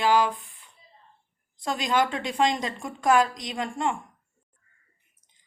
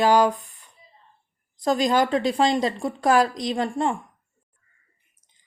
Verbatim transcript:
of, so we have to define that good car event, no?